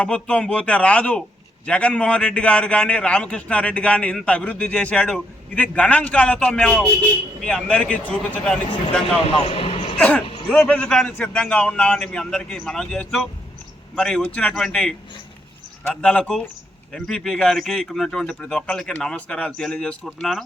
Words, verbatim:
ప్రభుత్వం పోతే రాదు. జగన్మోహన్ రెడ్డి గారు కానీ రామకృష్ణారెడ్డి కానీ ఇంత అభివృద్ధి చేశాడు. ఇది గణాంకాలతో మేము మీ అందరికీ చూపించడానికి సిద్ధంగా ఉన్నాం, నిరూపించడానికి సిద్ధంగా ఉన్నామని మీ అందరికీ మనం చేస్తూ, మరి వచ్చినటువంటి పెద్దలకు ఎంపీపీ గారికి ఇక్కడ ఉన్నటువంటి ప్రతి ఒక్కరికి నమస్కారాలు తెలియజేసుకుంటున్నాను.